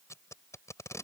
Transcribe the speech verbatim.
(no speech)